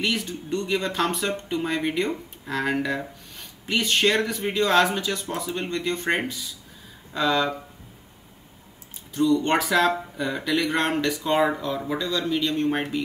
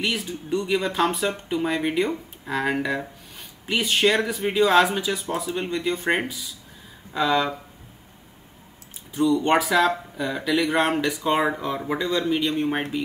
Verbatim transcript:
Please do give a thumbs up to my video, and uh, please share this video as much as possible with your friends uh, through WhatsApp, uh, Telegram, Discord, or whatever medium you might be